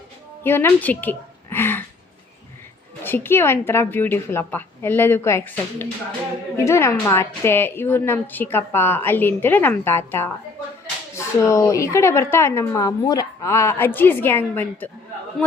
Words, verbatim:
ಇವ್ ನಮ್ಮ ಚಿಕ್ಕಿ ಚಿಕ್ಕಿ ಒಂಥರ ಬ್ಯೂಟಿಫುಲ್ ಅಪ್ಪ, ಎಲ್ಲದಕ್ಕೂ ಎಕ್ಸೆಪ್ಟ್. ಇದು ನಮ್ಮ ಅತ್ತೆ, ಇವ್ರು ನಮ್ಮ ಚಿಕ್ಕಪ್ಪ, ಅಲ್ಲಿಂದರೆ ನಮ್ಮ ತಾತ. ಸೊ ಈ ಕಡೆ ಬರ್ತಾ ನಮ್ಮ ಮೂರು ಅಜ್ಜೀಸ್ ಗ್ಯಾಂಗ್ ಬಂತು.